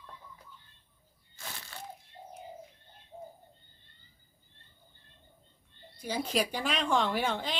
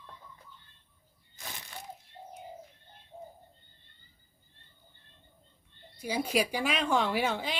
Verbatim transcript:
เสียงเขียดจะหน้าห้องพี่น้องเอ๊